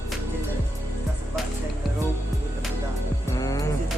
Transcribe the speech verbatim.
kasabot sa robe with the